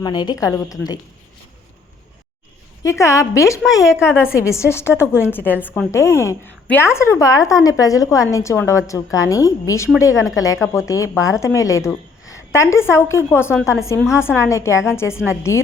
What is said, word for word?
అనేది కలుగుతుంది. ఇక భీష్మ ఏకాదశి విశిష్టత గురించి తెలుసుకుంటే, వ్యాసుడు భారతాన్ని ప్రజలకు అందించి ఉండవచ్చు, కానీ భీష్ముడే గనుక లేకపోతే భారతమే లేదు. తండ్రి సౌఖ్యం కోసం తన సింహాసనాన్ని త్యాగం చేసిన ధీరుడు